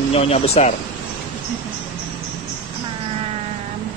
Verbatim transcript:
Nyonya besar.